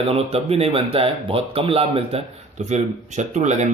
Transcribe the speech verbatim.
दोनों तब भी नहीं बनता है, बहुत कम लाभ मिलता है, तो फिर शत्रु लगन